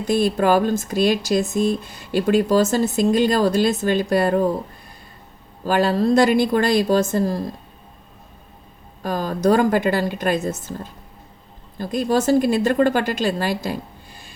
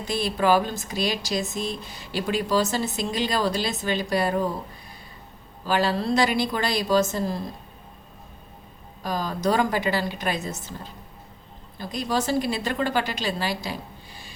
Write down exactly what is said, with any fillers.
అయితే ఈ problems create చేసి ఇప్పుడు ఈ పర్సన్ సింగిల్గా వదిలేసి వెళ్ళిపోయారో వాళ్ళందరినీ కూడా ఈ పర్సన్ దూరం పెట్టడానికి ట్రై చేస్తున్నారు. ఓకే, ఈ పర్సన్కి నిద్ర కూడా పట్టట్లేదు నైట్ టైం.